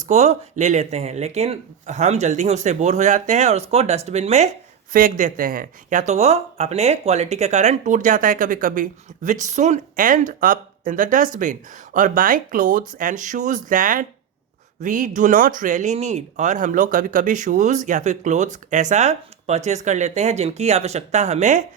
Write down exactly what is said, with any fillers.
उसको ले लेते हैं, लेकिन हम जल्दी ही उससे बोर हो जाते हैं और उसको डस्टबिन में फेंक देते हैं, या तो वो अपने क्वालिटी के कारण टूट जाता है कभी कभी, विच soon and up in the dustbin, और bye clothes and shoes that we do not really need, और हम लोग कभी कभी शूज़ या फिर क्लोथ्स ऐसा परचेज कर लेते हैं जिनकी आवश्यकता हमें